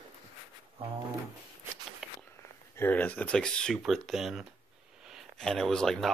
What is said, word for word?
Um, here it is. It's like super thin, and it was like not